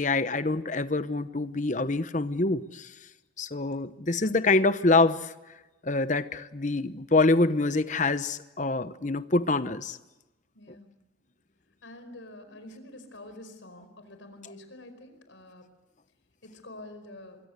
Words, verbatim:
I, I don't ever want to be away from you. So this is the kind of love uh, that the Bollywood music has, uh, you know, put on us. Yeah. And uh, I recently discovered this song of Lata Mangeshkar, I think. Uh, it's called uh,